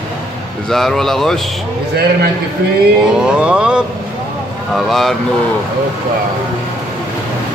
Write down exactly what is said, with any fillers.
תזהר על הראש. תזהר מהכתפיים. הופ. עברנו. הופה.